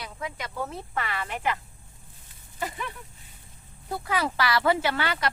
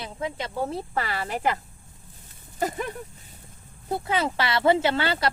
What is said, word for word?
เพิ่นจะบ่มีป่าไหมจ้ะ ทุกครั้งป่าเพิ่นจะมากับ